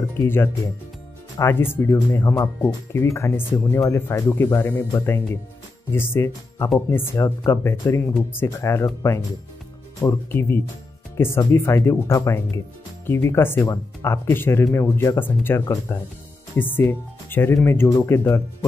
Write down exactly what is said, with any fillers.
की जाती है। आज इस वीडियो में हम आपको कीवी खाने से होने वाले फ़ायदों के बारे में बताएंगे, जिससे आप अपनी सेहत का बेहतरीन रूप से ख्याल रख पाएंगे और कीवी के सभी फ़ायदे उठा पाएंगे। कीवी का सेवन आपके शरीर में ऊर्जा का संचार करता है। इससे शरीर में जोड़ों के दर्द